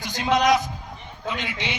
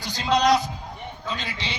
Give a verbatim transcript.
Simbalas community.